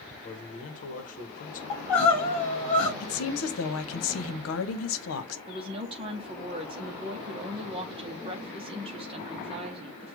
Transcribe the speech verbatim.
Was he the intellectual principal? It seems as though I can see him guarding his flocks. There was no time for words, and the boy could only walk to a breathless interest and anxiety.